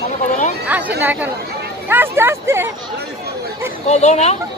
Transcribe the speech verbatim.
আসে না এখনো, আস্তে আস্তে বল দাও না।